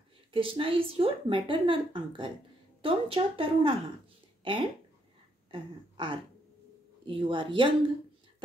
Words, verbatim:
Krishna is your maternal uncle. Tvam cha tarunaha, and uh, are you are young.